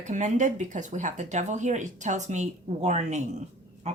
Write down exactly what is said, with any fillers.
recommended because we have the devil here. It tells me warning.